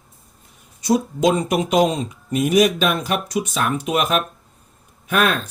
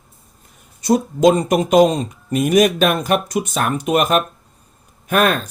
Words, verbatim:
ชุดบนตรงๆหนีเลขดังครับชุดสามตัวครับห้า